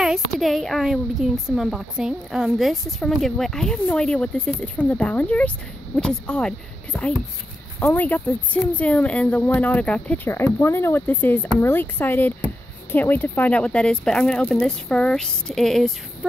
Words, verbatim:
Guys, today I will be doing some unboxing. Um, this is from a giveaway. I have no idea what this is. It's from the Ballingers, which is odd because I only got the Tsum Tsum and the one autograph picture. I want to know what this is. I'm really excited. Can't wait to find out what that is, but I'm going to open this first. It is